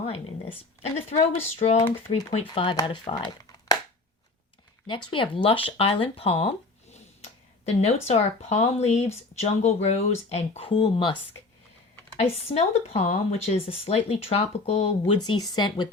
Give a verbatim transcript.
time in this. And the throw was strong, three point five out of five. Next we have Lush Island Palm. The notes are palm leaves, jungle rose, and cool musk. I smell the palm, which is a slightly tropical, woodsy scent with